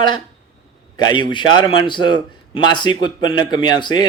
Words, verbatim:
काही हुशार माणसं मासिक उत्पन्न कमी असेल